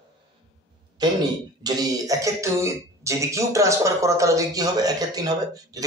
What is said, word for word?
তেমনি যদি একের যদি কিউ ট্রান্সফার করা তাহলে দুই কি হবে, একের তিন হবে। যদি